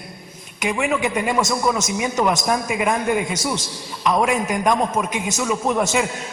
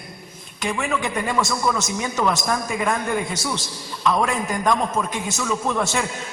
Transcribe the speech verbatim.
Qué bueno que tenemos un conocimiento bastante grande de Jesús. Ahora entendamos por qué Jesús lo pudo hacer.